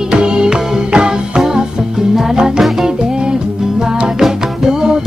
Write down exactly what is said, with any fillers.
(no speech)